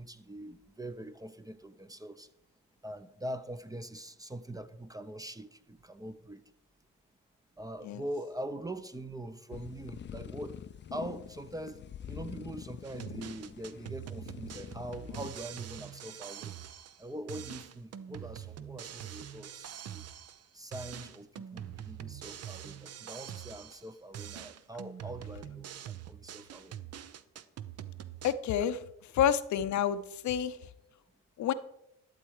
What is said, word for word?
to be very, very confident of themselves. And that confidence is something that people cannot shake, people cannot break. Uh, but I Yes. would love to know from you, like what, how sometimes you know people sometimes they they, they get confused, like how how do I know when I'm self-aware? And what what do you think? What are some what are some of your thoughts? Signs of people being self-aware. Like if I want to say I'm self-aware now, like how how do I know I'm becoming self-aware? Okay. First thing I would say when